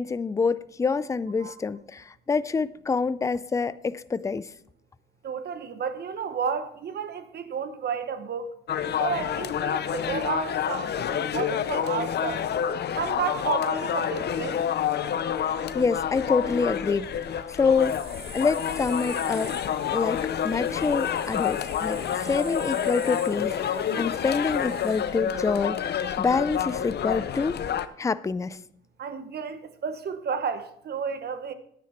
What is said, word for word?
in both chaos and wisdom. That should count as a expertise. Totally. But you know what? Even if we don't write a book, Yes, I totally agreed. So let's sum it up like mature adults, like saving equal to peace and spending equal to joy, balance is equal to happiness. and guilt is supposed to trash, throw it away.